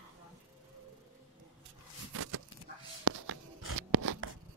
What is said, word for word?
(no speech)